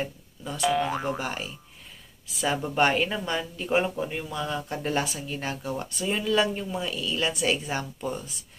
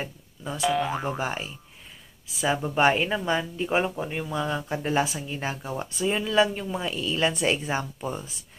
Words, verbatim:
no, sa mga babae. Sa babae naman, di ko alam kung ano yung mga kadalasang ginagawa. So, yun lang yung mga iilan sa examples